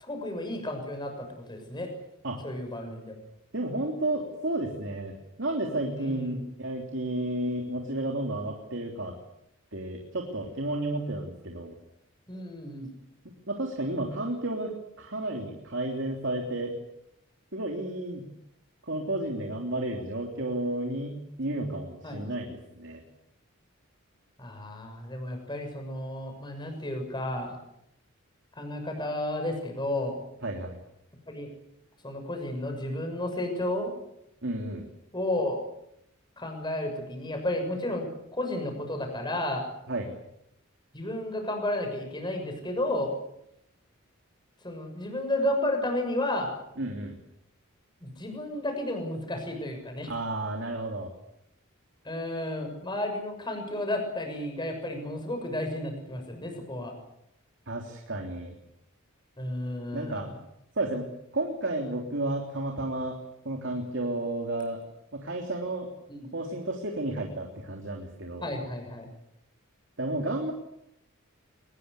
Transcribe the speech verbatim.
すごく今いい環境になったってことですね。そういう場面で。でも本当そうですね。なんで最近やる気モチベがどんどん上がってるかってちょっと疑問に思ってたんですけど、うんうんうん、まあ確かに今環境がかなり改善されてすごいいいこの個人で頑張れる状況にいるのかもしれないですね。はい、ああでもやっぱりそのまあなんていうか考え方ですけど、はいはい、やっぱりその個人の自分の成長を考えるときにやっぱりもちろん個人のことだから、はい、自分が頑張らなきゃいけないんですけど、その自分が頑張るためには、うんうん、自分だけでも難しいというかね。ああ、なるほど。うん、周りの環境だったりがやっぱりものすごく大事になってきますよね、そこは。確かに。うん。なんかそうですね。今回僕はたまたまこの環境が会社の方針として手に入ったって感じなんですけど、はいはいはい。だからもうがん